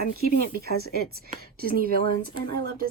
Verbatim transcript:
I'm keeping it because it's Disney villains, and I love Disney.